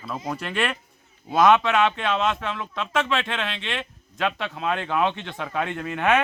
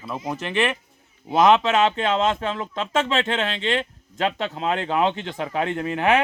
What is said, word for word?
लखनऊ पहुंचेंगे। वहां पर आपके आवास पे हम लोग तब तक बैठे रहेंगे जब तक हमारे गांव की जो सरकारी जमीन है